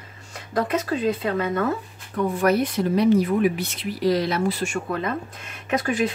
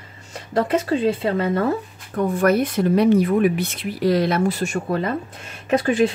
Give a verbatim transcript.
Donc qu'est-ce que je vais faire maintenant? Comme vous voyez, c'est le même niveau, le biscuit et la mousse au chocolat. Qu'est-ce que je vais faire?